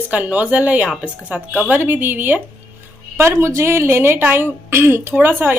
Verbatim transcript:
इसका नोजल है, यहाँ पे इसके साथ कवर भी दी हुई है। पर मुझे लेने टाइम थोड़ा सा